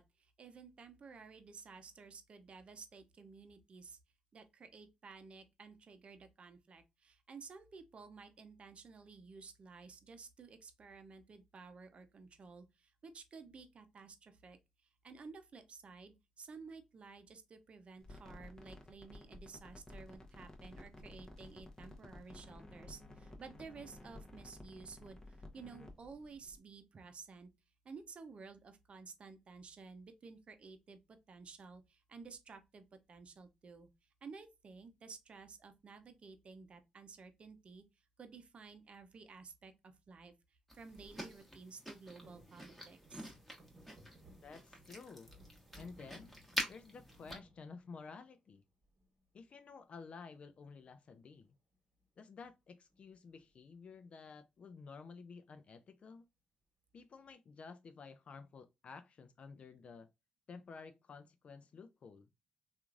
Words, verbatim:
Even temporary disasters could devastate communities that create panic and trigger the conflict. And some people might intentionally use lies just to experiment with power or control, which could be catastrophic. And on the flip side, some might lie just to prevent harm, like claiming a disaster won't happen or creating a temporary shelters. But the risk of misuse would, you know, always be present. And it's a world of constant tension between creative potential and destructive potential too. And I think the stress of navigating that uncertainty could define every aspect of life, from daily routines to global politics. That's true. And then there's the question of morality. If you know a lie will only last a day, does that excuse behavior that would normally be unethical? People might justify harmful actions under the temporary consequence loophole.